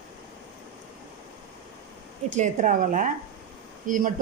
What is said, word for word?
ఇట్లా ఎత్తి రావాలా. ఇది మట్టు